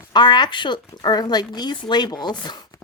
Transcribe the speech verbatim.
are actually, or like these labels